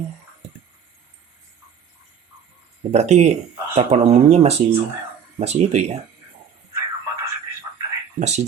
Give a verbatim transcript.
Berarti telepon umumnya masih masih itu ya, masih